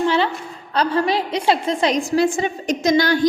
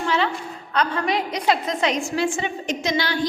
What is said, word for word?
हमारा। अब हमें इस एक्सरसाइज में सिर्फ इतना ही